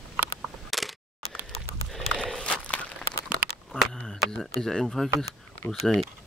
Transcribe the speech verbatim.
Ah, is that, is that in focus? We'll see.